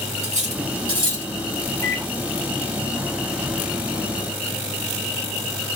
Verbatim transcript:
(no speech)